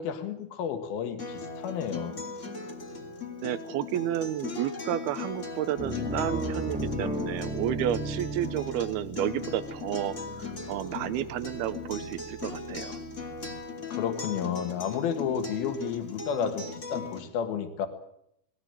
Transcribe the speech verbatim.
한국하고 거의 비슷하네요. 네, 거기는 물가가 한국보다는 싼 편이기 때문에 오히려 실질적으로는 여기보다 더 어, 많이 받는다고 볼 수 있을 것 같아요. 그렇군요. 네, 아무래도 뉴욕이 물가가 좀 비싼 도시다 보니까